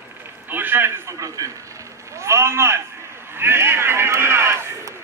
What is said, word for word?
Залишайтесь, побратими. Слава нації!